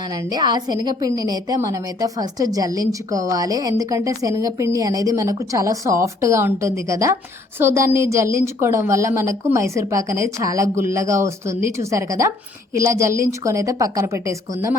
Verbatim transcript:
అండి. ఆ శనగపిండిని అయితే మనమైతే ఫస్ట్ జల్లించుకోవాలి. ఎందుకంటే శనగపిండి అనేది మనకు చాలా సాఫ్ట్గా ఉంటుంది కదా, సో దాన్ని జల్లించుకోవడం వల్ల మనకు మైసూర్ పాక్ అనేది చాలా గుల్లగా వస్తుంది. చూసారు కదా, ఇలా జల్లించుకొని అయితే పక్కన పెట్టేసుకుందాం.